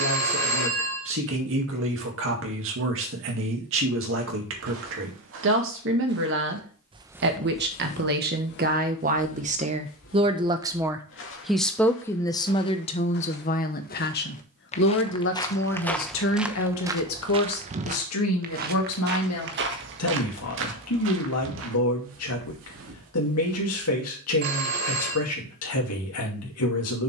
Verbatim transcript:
was uh, seeking eagerly for copies worse than any she was likely to perpetrate. Dost remember, lad? At which appellation Guy widely stared. Lord Luxmore. He spoke in the smothered tones of violent passion. Lord Luxmore has turned out of its course the stream that works my mill. Tell me, Father, do you like Lord Chadwick? The Major's face changed expression, heavy and irresolute.